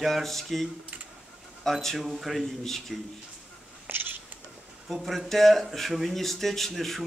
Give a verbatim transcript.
Ярський, а чи український. Попри те, шовіністичне